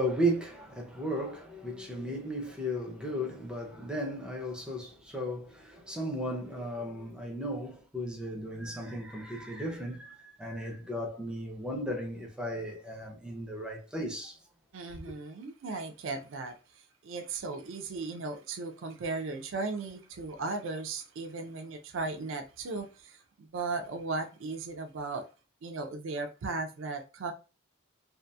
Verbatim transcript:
a week at work, which made me feel good. But then I also saw someone um, I know who's uh, doing something completely different, and it got me wondering if I am in the right place. Mm-hmm. I get that. It's so easy, you know, to compare your journey to others, even when you try not to. But what is it about, you know, their path that